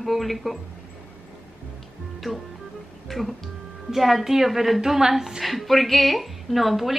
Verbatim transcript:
público. Tú, tú. Ya, tío, pero tú más. ¿Por qué? No, en público